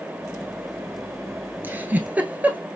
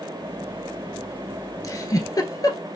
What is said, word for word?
(no speech)